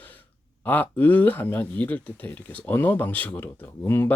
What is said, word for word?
아, 으 하면 이를 뜻해. 이렇게 해서 언어 방식으로도 음방